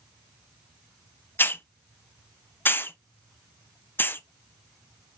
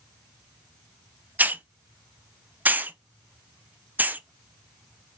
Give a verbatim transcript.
(no speech)